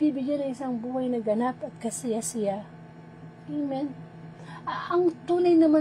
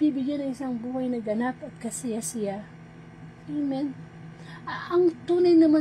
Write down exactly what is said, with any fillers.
bibigyan ng isang buhay na ganap at kasaya-saya. Amen. Ang tunay naman